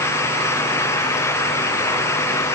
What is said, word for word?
(no speech)